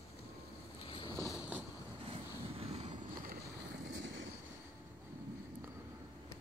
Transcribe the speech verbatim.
(no speech)